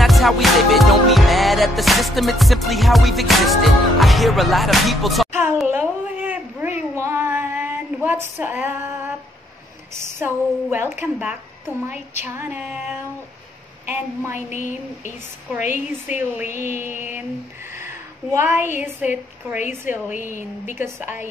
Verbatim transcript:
that's how we live it. Don't be mad at the system, it's simply how we've existed. I hear a lot of people talk. Hello everyone, what's up? So welcome back to my channel, and my name is Crazy Lynn. Why is it Crazy Lynn? Because I